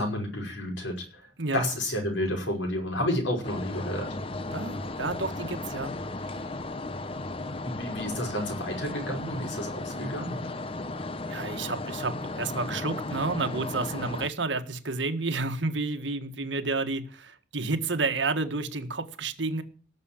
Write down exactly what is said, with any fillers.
Zusammengehütet. Ja. Das ist ja 'ne wilde Formulierung. Habe ich auch noch nie gehört. Ja, ja doch, die gibt's, ja. Wie wie ist das Ganze weitergegangen? Wie ist das ausgegangen? Ja, ich habe ich habe erst mal geschluckt, ne? Na gut, saß hinterm Rechner, der hat nicht gesehen, wie wie wie wie mir da die die Hitze der Erde durch den Kopf gestiegen